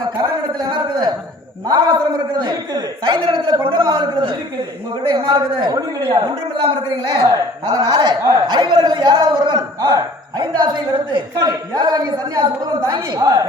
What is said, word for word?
கரணத்துல என்ன இருக்குது? நாகாசுரம் இருக்குது, சைந்தரத்துல கொண்டமாக இருக்குது, உங்ககிட்ட என்ன இருக்குது? ஒன்றும் இல்லாம இருக்கிறீங்களே. அதனால ஐவர்கள் யாராவது ஒருவன் ஐந்தாசை வெறுத்து ஏழாகிய சன்னியாசி ஒருவன் தாங்கி